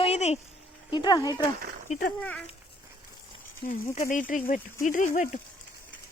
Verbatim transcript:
ఇది ఇట్రా ఇట్రా ఇట్రా ఇక్కడ ఈ ట్రీకి పెట్టు ఈ ట్రీకి పెట్టు